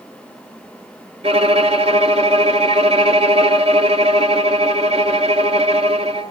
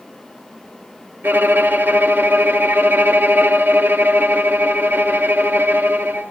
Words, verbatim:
(no speech)